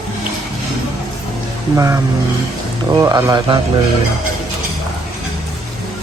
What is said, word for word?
มัมโอ้อร่อยมากเลย